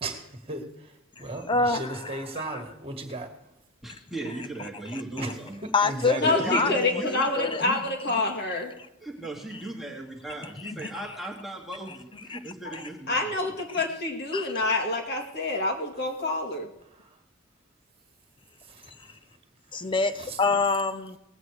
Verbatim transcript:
Well, uh, you should have stayed silent. What you got? Yeah, you could have acted like you were doing something. I exactly. No, she couldn't, because I would have I would have called her. No, she do that every time. She say, I, I'm not voting. Instead of just I know what the fuck she do, and I, like I said, I was going to call her. Snitch. Um,